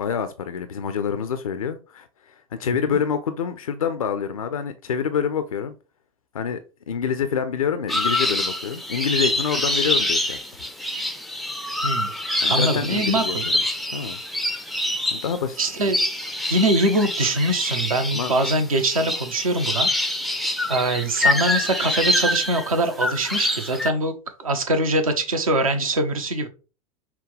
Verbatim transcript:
Bayağı az para geliyor. Bizim hocalarımız da söylüyor. Hani çeviri bölümü okudum. Şuradan bağlıyorum abi. Hani çeviri bölümü okuyorum. Hani İngilizce falan biliyorum ya. İngilizce bölüm okuyorum. İngilizce eğitimini oradan veriyorum diyor işte. Hmm. Anladım. İyi makul. Daha basit. İşte yine iyi bulup düşünmüşsün. Ben Ma- bazen gençlerle konuşuyorum buna. Ee, insanlar mesela kafede çalışmaya o kadar alışmış ki. Zaten bu asgari ücret açıkçası öğrenci sömürüsü gibi